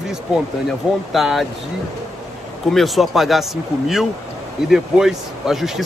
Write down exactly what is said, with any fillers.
espontânea vontade, começou a pagar cinco mil e depois a justiça